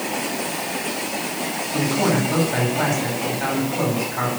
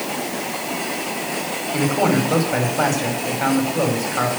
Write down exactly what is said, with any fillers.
In a corner close by the plaster, they found the clothes carved